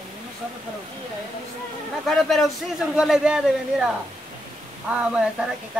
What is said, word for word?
No sabe, pero sí. No sabe, pero sí surgió la idea de venir a, a estar aquí.